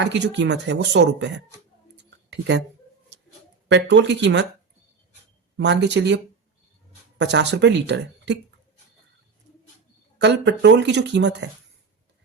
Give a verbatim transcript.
Car की जो कीमत है वो सौ रुपए है, ठीक है। पेट्रोल की कीमत मान के चलिए पचास रुपए लीटर है, ठीक। कल पेट्रोल की जो कीमत है